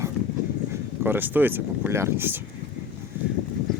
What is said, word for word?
користується популярністю.